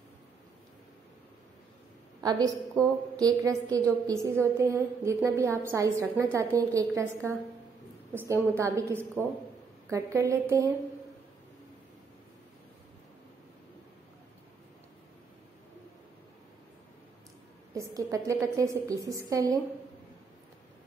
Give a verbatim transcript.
अब इसको cake rusk के जो पीसेस होते हैं, जितना भी आप साइज रखना चाहते हैं केक रस्क का, उसके मुताबिक इसको कट कर लेते हैं। इसके पतले पतले से पीसेस कर लें।